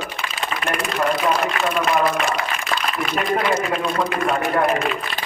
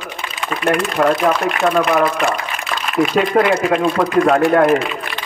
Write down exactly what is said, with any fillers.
कुठल्याही फळाची अपेक्षा न बाळगता ते शेतकरी या ठिकाणी उपस्थित झालेले आहेत.